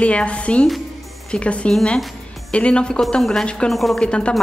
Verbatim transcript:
Ele é assim, fica assim, né? Ele não ficou tão grande porque eu não coloquei tanta massa.